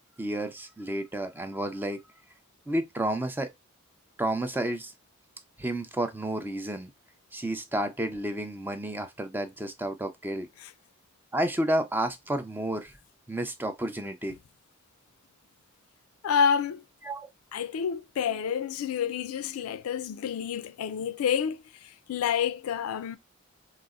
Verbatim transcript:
years later and was like, we traumatized traumatized him for no reason. She started living money after that just out of guilt. I should have asked for more. Missed opportunity. Um, I think parents really just let us believe anything. Like, um,